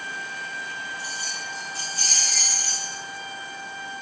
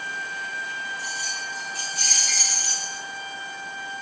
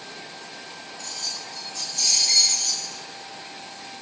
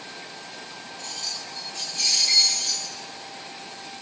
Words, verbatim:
(no speech)